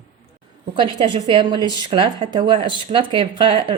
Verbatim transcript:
وكنحتاجو فيها مولي الشكلاط، حتى هو الشكلاط كيبقى